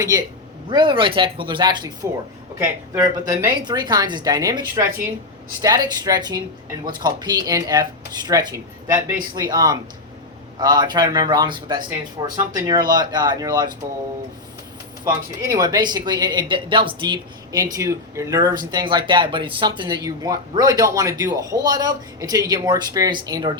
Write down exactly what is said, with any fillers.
to get really, really technical, there's actually four. Okay, there, but the main three kinds is dynamic stretching, static stretching, and what's called P N F stretching. That basically, um, uh, I try to remember honestly what that stands for. Something neurolo- uh, neurological function. Anyway, basically, it, it delves deep into your nerves and things like that. But it's something that you want really don't want to do a whole lot of until you get more experience and or